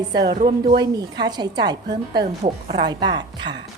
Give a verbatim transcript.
เซอร์ร่วมด้วยมีค่าใช้จ่ายเพิ่มเติมหกร้อยบาทค่ะ